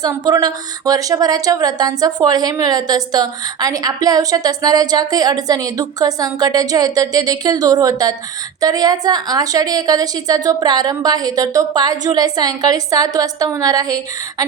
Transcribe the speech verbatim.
संपूर्ण वर्षभराच्या व्रतांचं फळ हे मिळत असतं आणि आपल्या आयुष्यात असणाऱ्या ज्या काही अडचणी, दुःख, संकट जे आहेत तर ते देखील दूर होतात. तर याचा आषाढी एकादशीचा जो प्रारंभ आहे तर तो पाच जुलै सायंकाळी सात वाजता होणार आहे आणि